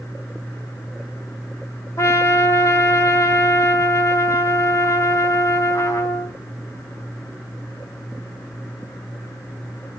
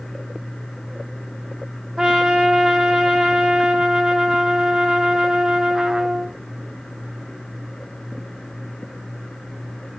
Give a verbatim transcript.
(no speech)